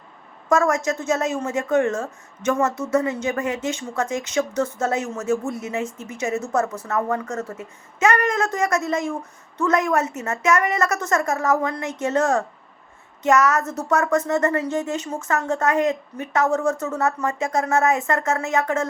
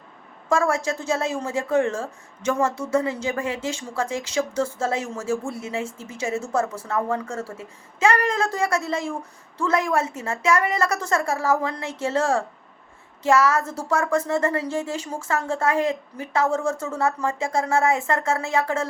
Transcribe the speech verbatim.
परवाच्या तुझ्या लाईव्हमध्ये कळलं जेव्हा तू धनंजय भैया देशमुखाचा एक शब्द सुद्धा लाईव्हमध्ये बोलली नाहीस, ती बिचारे दुपारपासून आव्हान करत होते, त्यावेळेला तू एखादी लाईव्ह तू लाईव्ह आलती ना, त्यावेळेला का तू सरकारला आव्हान नाही केलं की आज दुपारपासून धनंजय देशमुख सांगत आहेत मी टावरवर चढून आत्महत्या करणार आहे, सरकारने याकडे